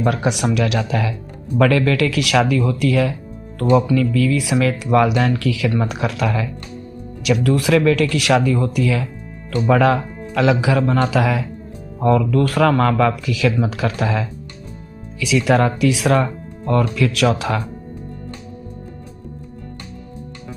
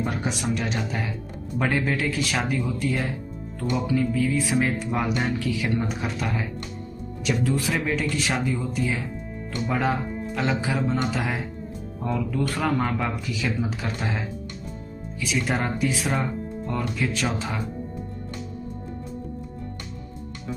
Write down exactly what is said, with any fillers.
बरकत समझा जाता है। बड़े बेटे की शादी होती है तो वो अपनी बीवी समेत वालिदैन की खिदमत करता है। जब दूसरे बेटे की शादी होती है तो बड़ा अलग घर बनाता है और दूसरा माँ बाप की खिदमत करता है। इसी तरह तीसरा और फिर चौथा।